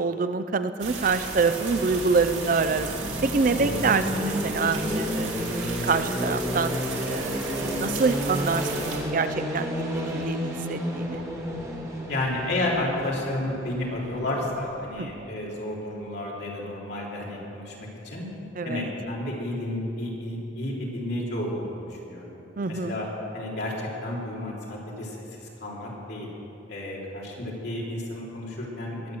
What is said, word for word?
olduğumun kanıtını karşı tarafın duygularında ararım. Peki ne beklersin mesela, eee, karşı taraftan? Eee, nasıl anlarsın onun gerçekten dinlenildiğini, hissettiğini? Yani, eğer arkadaşlarım beni arıyorlarsa, hani, Hıh. eee, zor durumlarda ya da normalde, hani, konuşmak için, Evet. hani, ben de iyi din iyi iyi iyi bir dinleyici olduğumu düşünüyorum. Hı hı. Mesela, hani, gerçekten duymak, sadece sessiz kalmak değil, eee, karşımdaki insanın konuşurken, hani